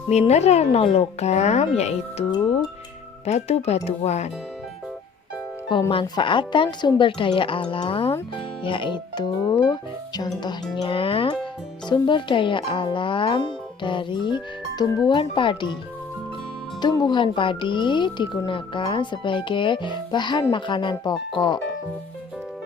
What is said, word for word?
mineral non-logam yaitu batu-batuan. Pemanfaatan sumber daya alam yaitu contohnya sumber daya alam dari tumbuhan padi. Tumbuhan padi digunakan sebagai bahan makanan pokok.